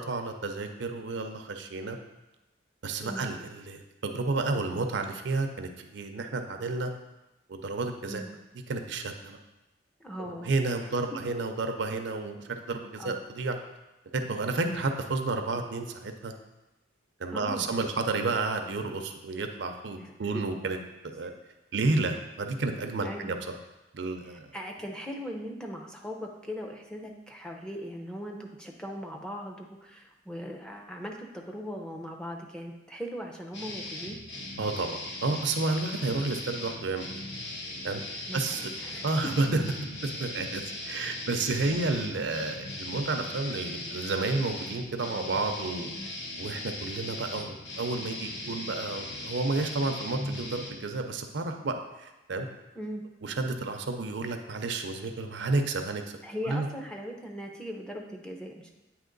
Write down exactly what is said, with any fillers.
على التذاكر ويالّا خشّينا، بس بقى ال إمم. ال التجربة بقى والمتعة اللي فيها كانت في إيه، إن إحنا اتعادلنا وضربات الجزاء بقى، دي كانت الشدّة بقى، آه. وهنا وضربة هنا وضربة هنا ومش عارف ضربة جزاء آه. تضيع لغاية ما أنا فاكر حتى فُزنا أربعة اتنين ساعتها، كان بقى آه. عصام الحضري بقى قعد يرقص ويطلع فوق الجون وكانت ليلة، فدي كانت أجمل حاجة بصراحة ال آآ كان حلو إن أنت مع أصحابك كده وإحساسك حواليه، يعني إن هو أنتم بتشجّعوا مع بعض و وعملتوا التجربة مع بعض، كانت حلوة عشان هُم موجودين؟ آه طبعًا، آه أصل هو الواحد هيروح الإستاد لوحده يعمل إيه؟ فاهم؟ بس مثلًا. آه أنا آسف، بس هي ال المتعة نفْسها إن الزمايل موجودين كده مع بعض و وإحنا كلّنا بقى وأول ما ييجي الجون بقى هو ما جاش طبعًا في الماتش دي وضربة الجزاء، بس فرح بقى فاهم؟ إمم. وشدّة الأعصاب ويقول لك معلش هنكسب، هنكسب، هي أصلًا حلاوتها إنها تيجي بضربة الجزاء مش